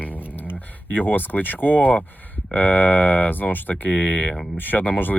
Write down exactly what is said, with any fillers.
його з Кличко. Знову ж таки, ще одна можливість